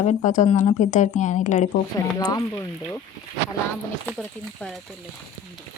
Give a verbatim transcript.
ಅವನ್ ಪತ್ತೊಂದನ ಪಿದ್ದಾಡ್ನಿ ಇಲ್ಲಡಿ ಪೋಪು ಲಾಂಬು ಉಂಡು ಆ ಲಾಂಬುನ ಇಪ್ಪುಪುರ ತಿನ್ಪರ ತುಲೆ.